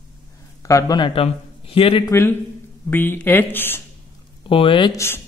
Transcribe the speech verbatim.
carbon atom. Here it will be H, O H,